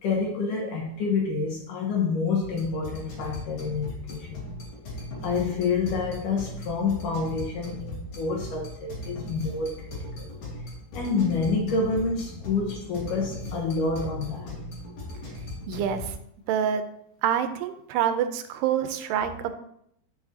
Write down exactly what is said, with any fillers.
Curricular activities are the most important factor in education. I feel that a strong foundation in core subject is more critical. And many government schools focus a lot on that. Yes, but I think private schools strike a